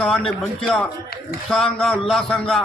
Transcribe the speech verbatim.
మంచిగా ఉత్సాహంగా ఉల్లాసంగా